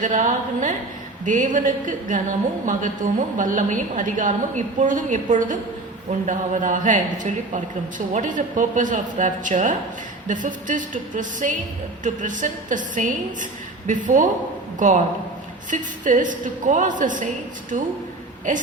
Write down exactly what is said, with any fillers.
எதிரான தேவனுக்கு கனமும் மகத்துவமும் வல்லமையும் அதிகாரமும் இப்பொழுதும் எப்பொழுதும் உண்டாவதாக என்று சொல்லி பார்க்கிறோம். So what is the purpose of rapture? The fifth is to present to present the saints before God. Sixth is to cause the saints to